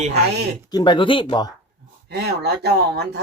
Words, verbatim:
กินไปทุกที่บ่แห้วแล้วเจ้ามัน